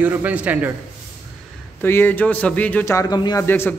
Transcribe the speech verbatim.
European standard. तो ये जो सभी जो चार कंपनी आप देख सकते